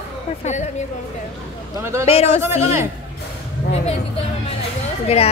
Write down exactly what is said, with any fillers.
Por favor. Pero sí. Gracias.